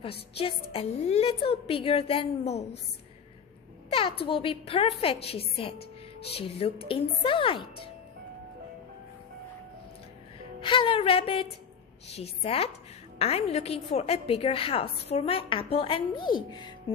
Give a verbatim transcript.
was just a little bigger than Mole's. "That will be perfect," she said. She looked inside. "Hello, Rabbit," she said. "I'm looking for a bigger house for my Apple and me.